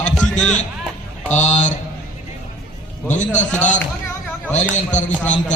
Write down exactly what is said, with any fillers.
वापसी के लिए और गोविंदा सिदार ऑयल पर विश्राम